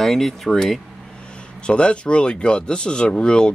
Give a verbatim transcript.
ninety-three. So that's really good. This is a real